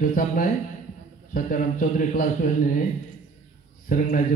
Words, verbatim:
रोजाबनाय सत्याराम Chaudhary class twelve नि सोलोंनाय